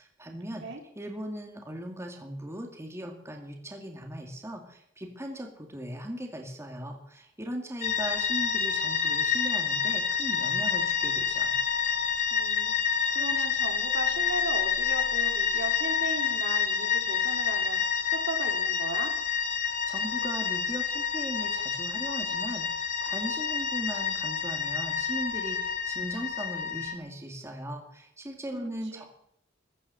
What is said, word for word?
반면 그래? 일본은 언론과 정부, 대기업 간 유착이 남아 있어 비판적 보도에 한계가 있어요. 이런 차이가 시민들이 정부를 신뢰하는데 큰 영향을 주게 되죠. 음, 그러면 정부가 신뢰를 얻으려고 미디어 캠페인이나 이미지 개선을 하면 효과가 있는 거야? 정부가 미디어 캠페인을 자주 활용하지만 단순 홍보만 강조하면 시민들이 진정성을 의심할 수 있어요. 실제로는 그치?